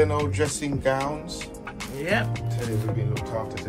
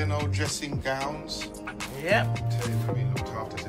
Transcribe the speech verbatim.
You know, dressing gowns. Yeah. Today we're being looked after.